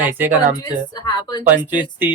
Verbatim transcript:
माहितीये का आमचं पंचवीस तीस